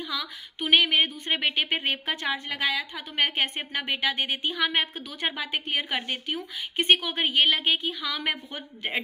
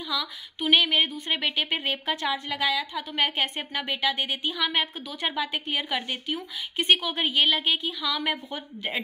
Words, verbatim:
हाँ तूने मेरे दूसरे बेटे पे रेप का चार्ज लगाया था तो मैं कैसे अपना बेटा दे देती। हाँ मैं आपको दो चार बातें क्लियर कर देती हूँ, किसी को अगर ये लगे कि हाँ मैं बहुत